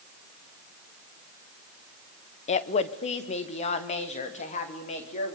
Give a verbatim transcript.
It would please me beyond measure to have you make your